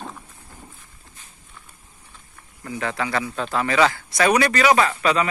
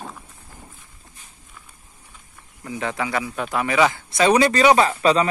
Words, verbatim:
mendatangkan bata merah. Seune piro Pak bata merah?